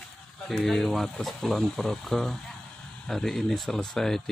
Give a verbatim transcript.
di Wates Kulon Progo hari ini selesai di